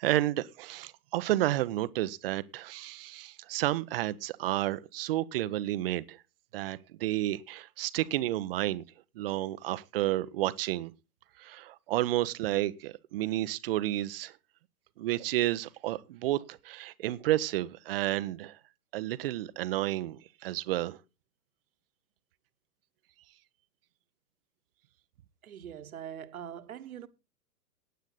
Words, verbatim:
And often I have noticed that some ads are so cleverly made that they stick in your mind long after watching, almost like mini stories, which is uh, both impressive and a little annoying as well. Yes, I uh, and you know